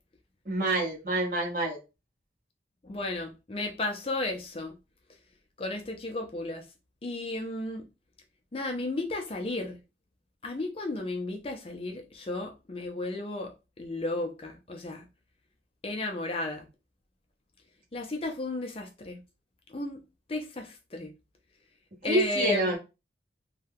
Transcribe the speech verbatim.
Mal, mal, mal, mal. Bueno, me pasó eso con este chico Pulas. Y mmm, nada, me invita a salir. A mí cuando me invita a salir, yo me vuelvo loca. O sea, enamorada. La cita fue un desastre. Un desastre. ¿Qué eh, hicieron?